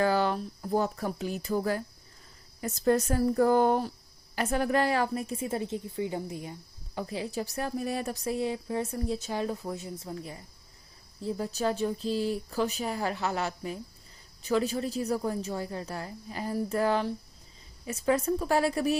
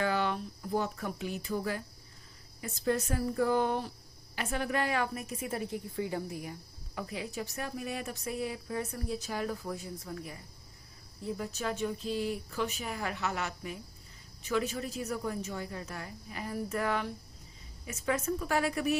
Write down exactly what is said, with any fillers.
वो आप कंप्लीट हो गए। इस पर्सन को ऐसा लग रहा है आपने किसी तरीके की फ्रीडम दी है। ओके okay, जब से आप मिले हैं तब से ये पर्सन ये चाइल्ड ऑफ विजन्स बन गया है। ये बच्चा जो कि खुश है हर हालात में, छोटी छोटी चीज़ों को एंजॉय करता है। एंड uh, इस पर्सन को पहले कभी